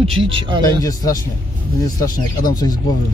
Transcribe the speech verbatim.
ale... Będzie strasznie, będzie strasznie, jak Adam coś z głowy